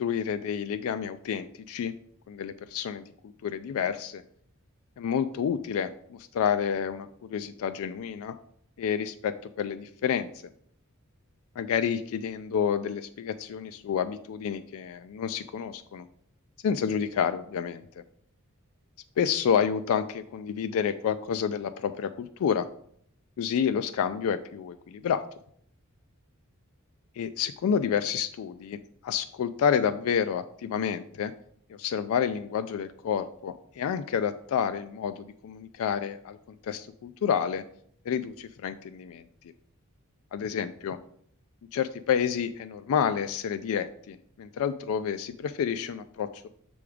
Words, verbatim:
Costruire dei legami autentici con delle persone di culture diverse è molto utile mostrare una curiosità genuina e rispetto per le differenze, magari chiedendo delle spiegazioni su abitudini che non si conoscono, senza giudicare ovviamente. Spesso aiuta anche condividere qualcosa della propria cultura, così lo scambio è più equilibrato. E secondo diversi studi, ascoltare davvero attivamente e osservare il linguaggio del corpo e anche adattare il modo di comunicare al contesto culturale riduce i fraintendimenti. Ad esempio, in certi paesi è normale essere diretti, mentre altrove si preferisce un approccio